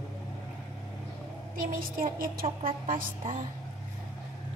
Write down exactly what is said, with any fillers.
Timmy still eat chocolate pasta.